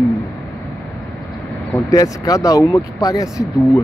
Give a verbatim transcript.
Acontece cada uma que parece duas.